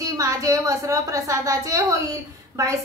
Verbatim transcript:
माझे वस्त्र प्रसादाचे होईल. बाई